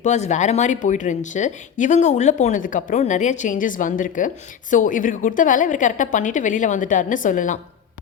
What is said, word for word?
Pass வேறு மாதிரி போயிட்டு இருந்துச்சு. இவங்க உள்ளே போனதுக்கப்புறம் நிறைய சேஞ்சஸ் வந்திருக்கு. ஸோ இவருக்கு கொடுத்த வேலை இவர் கரெக்டாக பண்ணிவிட்டு வெளியில் வந்துட்டாருன்னு சொல்லலாம்.